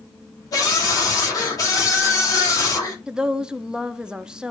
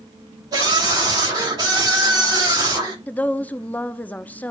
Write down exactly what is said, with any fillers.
To those who love as ourselves.